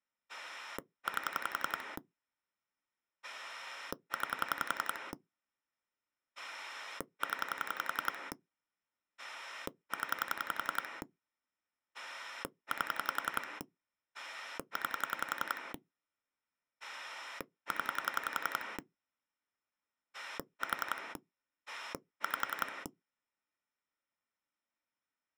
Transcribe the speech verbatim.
(no speech)